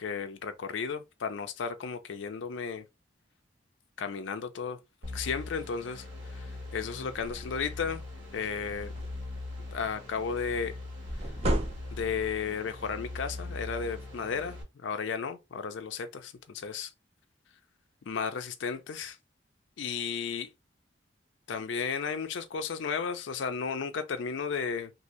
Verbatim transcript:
que el recorrido, para no estar como que yéndome caminando todo siempre. Entonces eso es lo que ando haciendo ahorita. Eh, acabo de de mejorar mi casa, era de madera, ahora ya no, ahora es de losetas, entonces más resistentes. Y también hay muchas cosas nuevas, o sea, no, nunca termino de